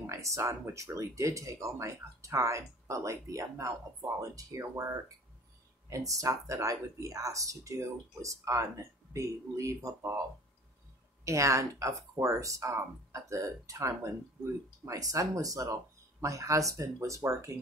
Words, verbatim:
my son, which really did take all my time, but like the amount of volunteer work and stuff that I would be asked to do was unbelievable. And of course, um, at the time when we, my son was little, my husband was working